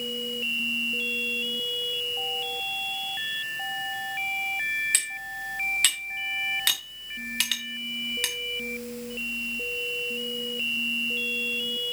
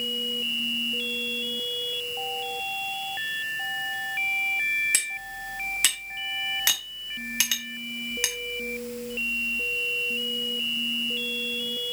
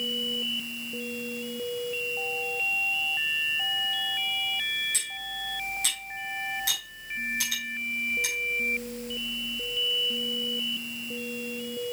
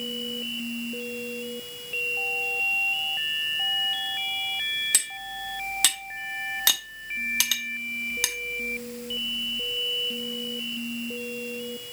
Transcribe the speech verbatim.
(no speech)